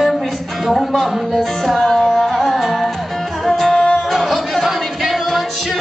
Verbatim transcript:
Don't mama, let's